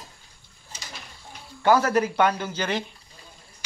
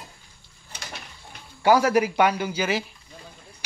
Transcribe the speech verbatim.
Kaon sa dirig pandong, Jerry?